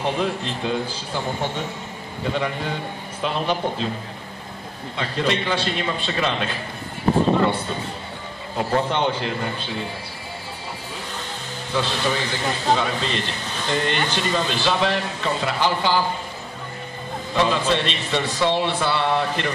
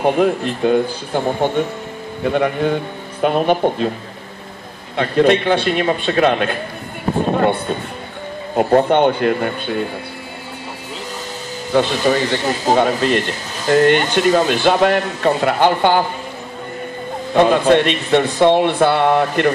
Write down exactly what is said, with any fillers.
samochody i te trzy samochody generalnie staną na podium. Tak, w tej klasie nie ma przegranych. Po prostu. Opłacało się jednak przyjechać. Zawsze człowiek z jakimś pucharem wyjedzie. Yy, czyli mamy Żabę kontra Alfa. Honda C R X Del Sol za kierownictwem